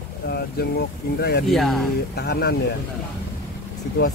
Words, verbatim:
uh, jenguk Indra ya, iya, di tahanan ya. Benar. Situasi